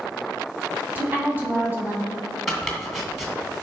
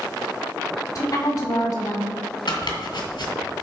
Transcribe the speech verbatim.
To add to our dilemma,